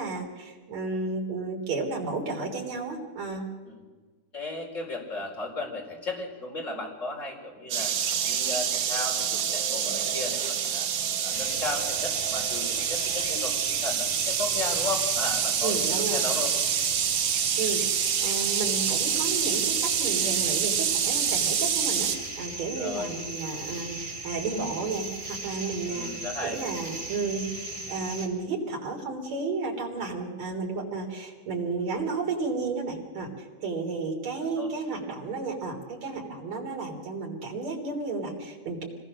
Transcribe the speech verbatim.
là, ừm, ừm, kiểu là, bổ trợ cho nhau á, ờ. Ừm. Thế cái việc, ờ, thói quen về thể chất ấy, thì không biết là bạn có hay, kiểu như là, đi, ơ, thể thao, thể dục, chạy bộ này kia để có thể là, à, nâng cao thể chất mà từ những cái chất kích thích lên rồi tinh thần nó cũng sẽ tốt theo, đúng không? À, bạn có Ừm, cái đúng thói quen rồi. đó không? Ừm, à, mình cũng có những cái cách mình rèn luyện về sức khỏe về thể chất của mình á, à, kiểu như là, Rồi. mình, à, à, à, đi bộ nè, hoặc là mình, à, Ừm, rất kiểu hay. là, ừm, à, mình hít thở không khí, a, trong lành, à, mình hoặc là mình gắn bó với thiên nhiên á bạn. Ờ, thì thì cái Rất tốt. cái hoạt động đó nha, ờ, cái cái hoạt động đó nó làm cho mình cảm giác giống như là mình tr